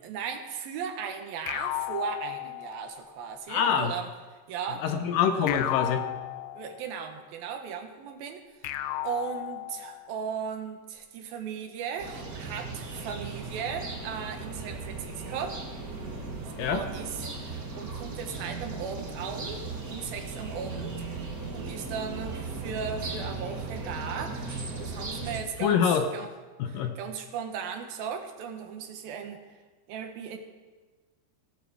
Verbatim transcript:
Nein, für ein Jahr, vor einem Jahr so quasi. Ah, Oder, ja, also beim Ankommen quasi. genau, genau, wie ich angekommen bin. Und, und die Familie hat Familie äh, in San Francisco Ja. und ist und kommt jetzt heute am Abend an, um sechs am Abend und ist dann für, für eine Woche da. Das haben sie mir jetzt Full ganz, House. ganz, ganz spontan gesagt und haben sie sich ein Airbnb